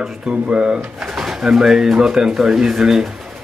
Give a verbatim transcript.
YouTube uh, and may not enter easily